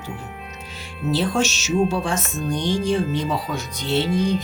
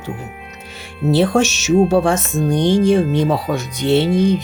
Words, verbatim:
Не хочу, бо вас ныне в мимохождении